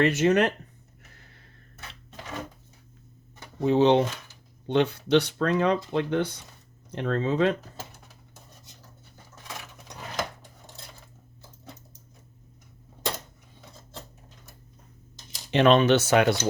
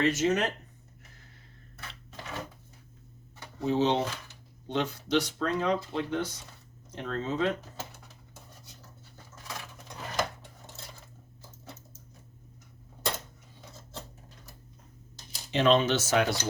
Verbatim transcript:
unit. We will lift this spring up like this and remove it. And on this side as well.